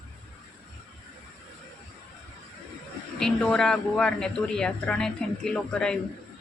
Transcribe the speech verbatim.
ટિંડોરા, ગુવાર ને તુરિયા ત્રણેય થઈને કિલો કરાયું.